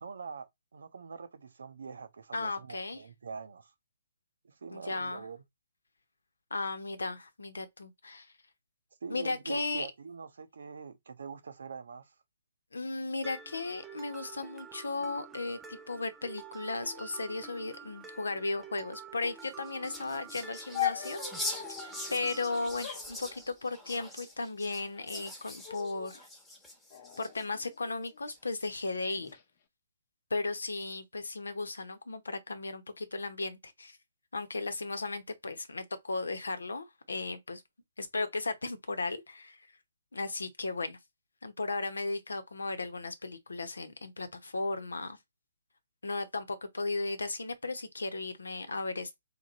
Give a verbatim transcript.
No, la, no como una repetición vieja que salió Ah, hace ok, como veinte años. Y sí, me la volví a ya. ver. Ah, mira, mira tú. Sí, Mira y, y a que, ti no sé qué, qué te gusta hacer además. mm, mira que me gusta mucho, eh, tipo ver películas o series o vi- mm, jugar videojuegos. Por ahí yo también estaba yendo al gimnasio, pero bueno, un poquito por tiempo y también eh, con- por, por temas económicos, pues dejé de ir. Pero sí, pues sí me gusta, ¿no? Como para cambiar un poquito el ambiente. Aunque lastimosamente pues me tocó dejarlo, eh, pues espero que sea temporal, así que bueno, por ahora me he dedicado como a ver algunas películas en, en plataforma, no tampoco he podido ir al cine, pero sí quiero irme a ver esto.